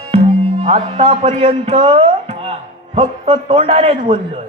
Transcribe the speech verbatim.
आतापर्यंत फक्त तोंडानेच बोललोय,